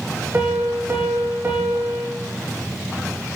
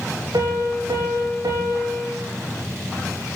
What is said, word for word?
(no speech)